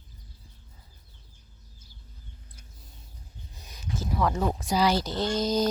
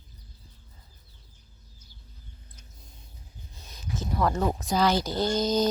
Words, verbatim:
กินหอดลูกชายเด้